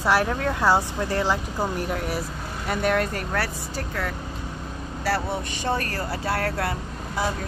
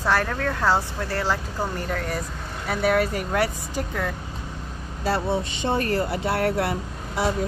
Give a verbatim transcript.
Side of your house where the electrical meter is, and there is a red sticker that will show you a diagram of your